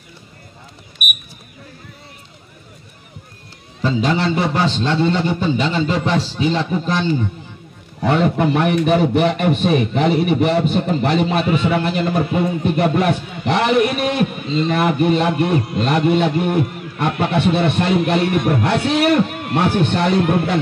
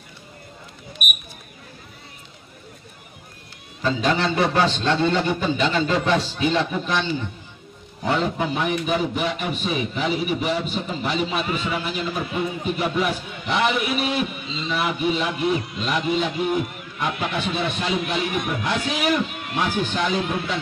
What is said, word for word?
Tendangan bebas, lagi-lagi tendangan bebas dilakukan oleh pemain dari B A F C. Kali ini B A F C kembali mengatur serangannya nomor punggung tiga belas. Kali ini lagi-lagi lagi-lagi apakah saudara Salim kali ini berhasil? Masih Salim berbenah